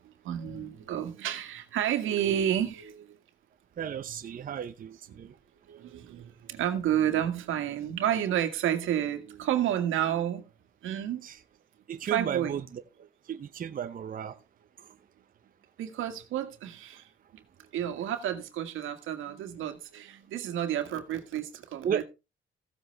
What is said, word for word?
One go. Hi V. Hello, C. How are you doing today? I'm good. I'm fine. Why are you not excited? Come on now. Mm? It killed Fine my boy. mood. Now. It killed my morale. Because what you know, we'll have that discussion after now. This is not this is not the appropriate place to Wait, convert.